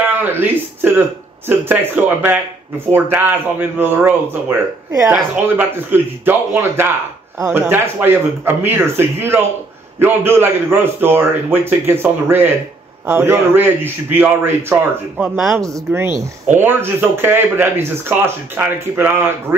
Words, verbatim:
down at least to the to the Texaco and back before it dies off in the middle of the road somewhere. Yeah. That's only about this good. You don't want to die. Oh, but no. That's why you have a, a meter, so you don't you don't do it like in the grocery store and wait till it gets on the red. Oh, when you're yeah. on the red, you should be already charging. Well, mine was green. Orange is okay, but that means it's caution. Kind of keep it on green.